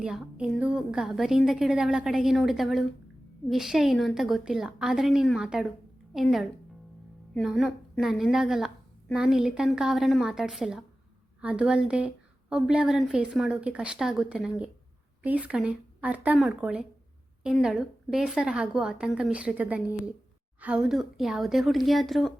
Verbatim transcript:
ಯಾ ಎಂದು ಗಾಬರಿಯಿಂದ ಕಿಡಿದವಳ ಕಡೆಗೆ ನೋಡಿದವಳು ವಿಷಯ ಏನು ಅಂತ ಗೊತ್ತಿಲ್ಲ, ಆದರೆ ನೀನು ಮಾತಾಡು ಎಂದಳು. ನೋನು ನನ್ನಿಂದಾಗಲ್ಲ, ನಾನು ಇಲ್ಲಿ ತನಕ ಅವರನ್ನು ಮಾತಾಡಿಸಿಲ್ಲ. ಅದು ಅಲ್ಲದೆ ಒಬ್ಬಳೇ ಅವರನ್ನು ಫೇಸ್ ಮಾಡೋಕ್ಕೆ ಕಷ್ಟ ಆಗುತ್ತೆ ನನಗೆ. ಪ್ಲೀಸ್ ಕಣೆ, ಅರ್ಥ ಮಾಡ್ಕೊಳ್ಳೆ ಎಂದಳು ಬೇಸರ ಹಾಗೂ ಆತಂಕ ಮಿಶ್ರಿತ ದನಿಯಲ್ಲಿ. ಹೌದು, ಯಾವುದೇ ಹುಡುಗಿಯಾದರೂ